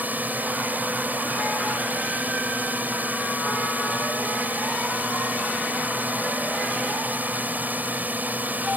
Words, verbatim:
(no speech)